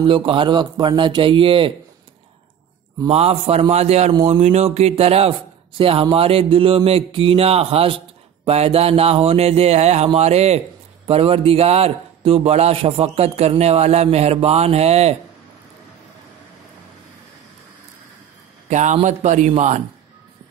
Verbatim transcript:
हम लोग को हर वक्त पढ़ना चाहिए। माफ़ फरमा दे और मोमिनों की तरफ से हमारे दिलों में कीना हस्त पैदा ना होने दे। है हमारे परवरदिगार, तू बड़ा शफक़त करने वाला मेहरबान है। क़यामत पर ईमान।